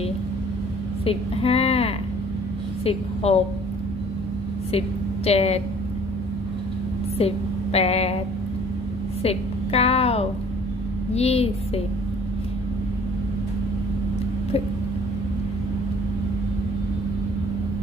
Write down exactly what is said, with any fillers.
สิบห้าสิบหกสิบเจ็ดสิบแปดสิบเก้ายี่สิบ